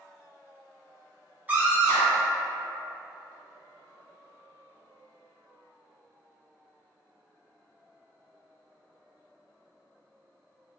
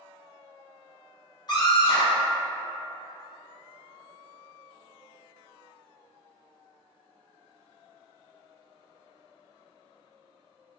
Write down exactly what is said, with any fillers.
(no speech)